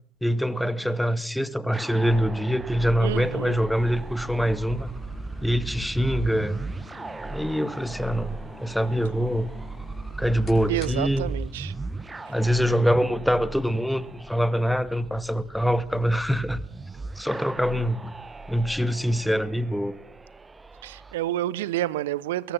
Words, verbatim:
E aí tem um cara que já tá na sexta partida dele do dia, que ele já não aguenta mais jogar, mas ele puxou mais uma, e ele te xinga. E aí eu falei assim, ah, não, quer saber, eu vou ficar de boa aqui. Exatamente. Às vezes eu jogava, mutava todo mundo, não falava nada, não passava cal, ficava... só trocava um, um tiro sincero ali, boa. É o, é o dilema, né? Eu vou entrar